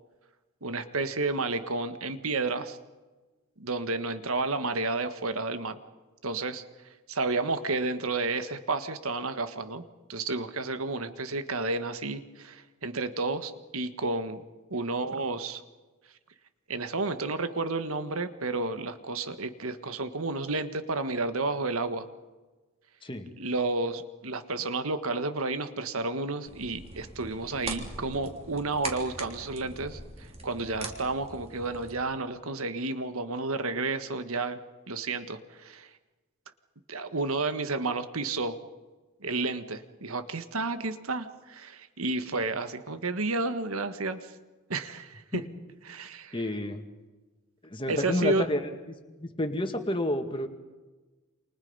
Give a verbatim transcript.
una especie de malecón en piedras donde no entraba la marea de afuera del mar. Entonces sabíamos que dentro de ese espacio estaban las gafas, ¿no? Entonces tuvimos que hacer como una especie de cadena así entre todos y con unos... En este momento no recuerdo el nombre, pero las cosas eh, que son como unos lentes para mirar debajo del agua. Sí. Los, las personas locales de por ahí nos prestaron unos y estuvimos ahí como una hora buscando esos lentes. Cuando ya estábamos como que, bueno, ya no los conseguimos, vámonos de regreso, ya, lo siento. Uno de mis hermanos pisó el lente. Dijo, aquí está, aquí está. Y fue así como que, Dios, gracias. Y se Ese ha sido... Dispendiosa, pero, pero